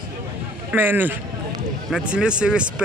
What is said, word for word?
Many. Maintenant, c'est respect.